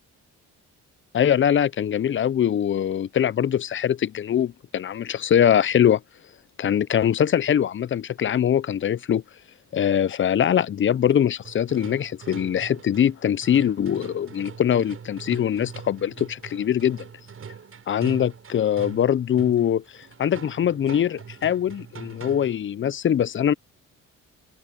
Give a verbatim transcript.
ايوه، لا لا، كان جميل قوي، وطلع برضه في ساحرة الجنوب كان عامل شخصية حلوة. كان كان مسلسل حلو عامة بشكل عام، وهو كان ضيف له. آه، فلا لا، دياب برضو من الشخصيات اللي نجحت في الحتة دي، التمثيل ومن كنا التمثيل، والناس تقبلته بشكل كبير جدا. عندك آه، برضو عندك محمد منير، حاول ان هو يمثل، بس انا